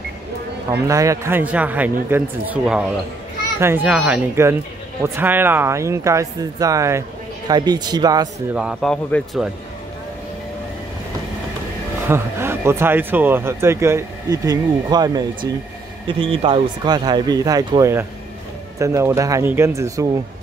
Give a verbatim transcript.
好，我们来看一下海尼根指数好了，看一下海尼根，我猜啦，应该是在台币七八十吧，不知道会不会准。我猜错了，这个一瓶五块美金，一瓶一百五十块台币，太贵了。真的，我的海尼根指数